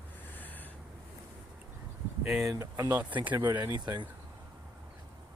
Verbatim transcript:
And I'm not thinking about anything.